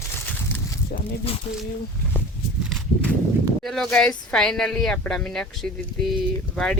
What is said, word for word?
અમે બી જોયું. ચલો ગાઈસ, ફાઇનલી આપણા મીનાક્ષી દીદી વાડી